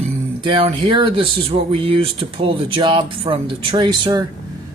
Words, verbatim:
Down here, this is what we use to pull the job from the tracer.